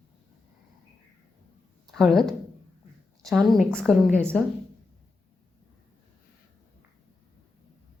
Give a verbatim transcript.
हळद छान मिक्स करून घ्यायचं.